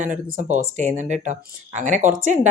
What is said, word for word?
ഞാനൊരു ദിവസം പോസ്റ്റ് ചെയ്യുന്നുണ്ട് കേട്ടോ. അങ്ങനെ കുറച്ച്